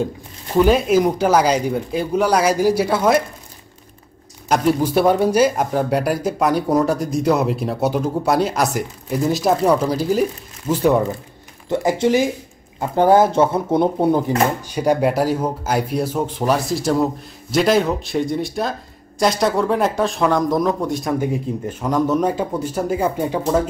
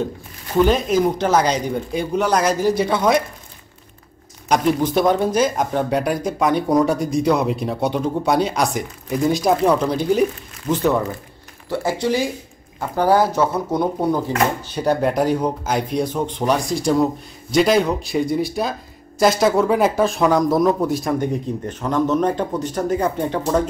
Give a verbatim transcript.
খুলে এই মুখটা লাগাই দিবেন। এগুলো লাগাই দিলে যেটা হয় আপনি বুঝতে পারবেন যে আপনার ব্যাটারিতে পানি কোনোটাতে দিতে হবে কিনা, কতটুকু পানি আছে, এই জিনিসটা আপনি অটোমেটিক্যালি বুঝতে পারবেন। তো অ্যাকচুয়ালি আপনারা যখন কোনো পণ্য কিনবেন, সেটা ব্যাটারি হোক, আইপিএস হোক, সোলার সিস্টেম হোক, যেটাই হোক, সেই জিনিসটা চেষ্টা করবেন একটা স্বনামধন্য প্রতিষ্ঠান থেকে কিনতে। স্বনামধন্য একটা প্রতিষ্ঠান থেকে আপনি একটা প্রোডাক্ট